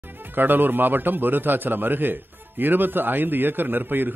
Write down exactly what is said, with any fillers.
கடலூர் மாவட்டம் விருத்தாச்சலம் அருகே இருபத்தி ஐந்து ஏக்கர் நெற்பயிர்கள்